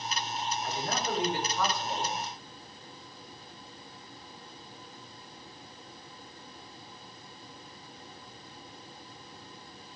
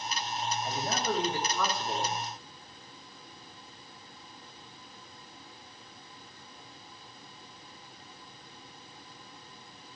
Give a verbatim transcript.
I do not believe it's possible